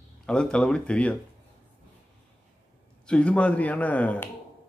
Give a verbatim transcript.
அல்லது தலைவலி தெரியாது. ஸோ இது மாதிரியான